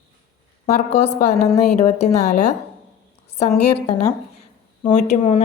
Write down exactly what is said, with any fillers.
മർക്കോസ് പതിനൊന്ന് ഇരുപത്തിനാല്, സങ്കീർത്തനം നൂറ്റി മൂന്ന്